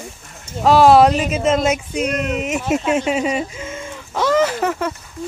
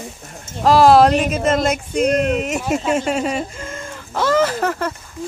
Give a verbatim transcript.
Oh, look at that, Lexi. Oh.